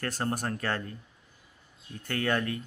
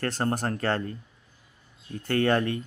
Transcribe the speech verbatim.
इथे समसंख्या आली, इथेही आली,